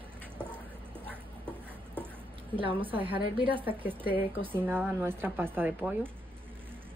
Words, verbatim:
Y la vamos a dejar hervir hasta que esté cocinada nuestra pasta de pollo.